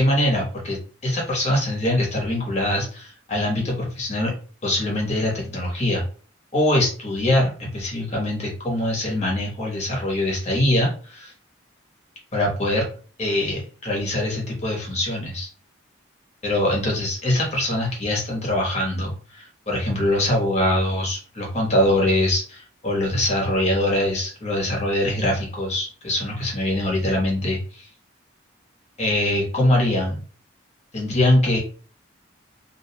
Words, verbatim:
qué manera? Porque estas personas tendrían que estar vinculadas al ámbito profesional, posiblemente de la tecnología, o estudiar específicamente cómo es el manejo, el desarrollo de esta I A para poder eh, realizar ese tipo de funciones. Pero entonces, esas personas que ya están trabajando, por ejemplo, los abogados, los contadores o los desarrolladores, los desarrolladores gráficos, que son los que se me vienen ahorita a la mente, eh, ¿cómo harían? Tendrían que